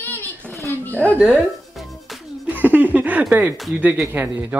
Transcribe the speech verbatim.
Baby candy. Yeah, I did. Babe, you did get candy.